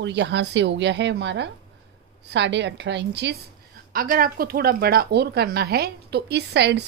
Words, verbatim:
और यहाँ से हो गया है हमारा साढ़े अठारह इंचेस। अगर आपको थोड़ा बड़ा और करना है तो इस साइड